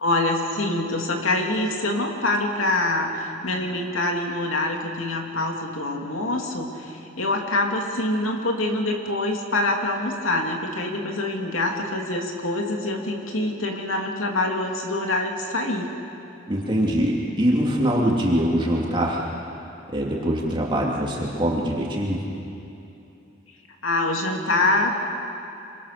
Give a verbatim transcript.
Olha, sinto, só que aí se eu não paro para me alimentar ali no horário que eu tenho a pausa do almoço, eu acabo assim não podendo depois parar para almoçar, né, porque aí depois eu engato a fazer as coisas e eu tenho que terminar meu trabalho antes do horário de sair. Entendi. E no final do dia, o jantar, eh, depois do trabalho, você come direitinho? Ah, o jantar